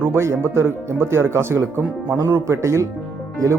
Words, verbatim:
ரூபாய் எண்பத்தாறு எண்பத்தி ஆறு காசுகளுக்கும் மணலூர்பேட்டையில் எழு